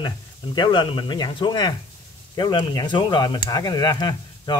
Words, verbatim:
nè, mình kéo lên mình nó nhận xuống ha, kéo lên mình nhận xuống rồi mình thả cái này ra ha. Rồi